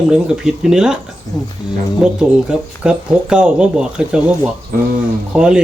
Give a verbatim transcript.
เลยมันก็ผิดอยู่นี่ละบ่ตรงครับครับหกเก้ามาบอกเขาเจ้ามาบอกขอเล